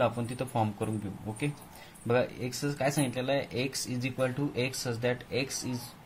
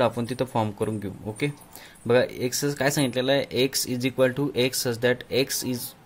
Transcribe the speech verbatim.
आपण तिथं फॉर्म करून घेऊ. ओके, बघा एक्स काय सांगितलेलं आहे, x is equal to x such that x is